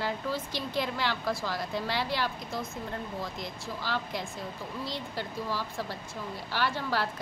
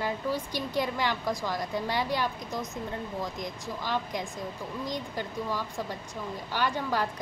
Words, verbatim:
To skin care में आपका स्वागत है। मैं भी आपकी दोस्त सिमरन बहुत ही अच्छी हूँ। आप कैसे हो? तो उम्मीद करती हूँ आप सब अच्छे होंगे। आज हम बात